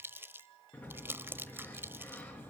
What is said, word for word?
(no speech)